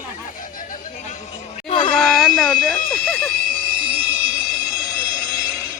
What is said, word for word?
बघा नवरदेव